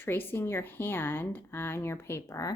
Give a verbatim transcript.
tracing your hand on your paper.